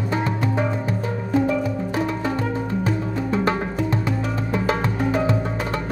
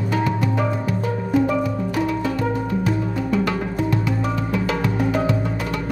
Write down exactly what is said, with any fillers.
(no speech)